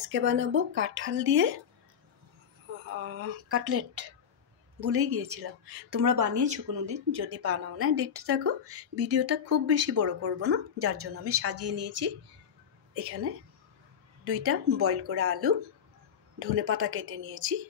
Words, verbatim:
আজকে বানাবো কাঁঠাল দিয়ে কাটলেট। ভুলেই গিয়েছিলাম, তোমরা বানিয়েছো কোনো দিন? যদি বানাও না দেখতে থাকো, ভিডিওটা খুব বেশি বড় করব না, যার জন্য আমি সাজিয়ে নিয়েছি এখানে দুইটা বয়েল করা আলু, ধনে পাতা কেটে নিয়েছি,